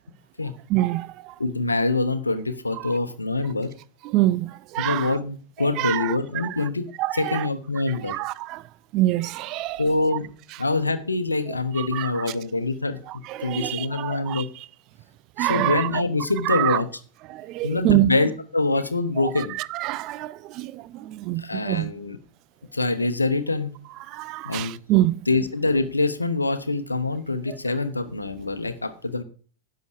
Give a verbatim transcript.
Hmm. The marriage was on twenty-fourth of November. Hmm. The what what wedding was on twenty-second of November. Yes. So I was happy, like I'm getting my watch on twenty-third, twenty-second of November. So when I received the watch, you know, the Hmm. belt of the watch was broken, Oh. and so I raised the return, and Hmm. they said the replacement watch will come on twenty-seventh of November, like after the